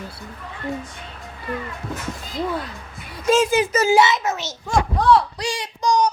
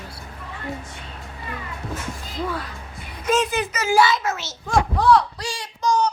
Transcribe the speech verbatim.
Wow! This is the library! Whoa, whoa, beep, boop!